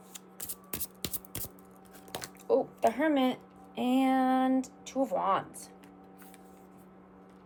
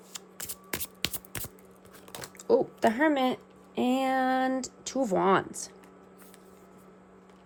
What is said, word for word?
Oh, the Hermit and Two of Wands.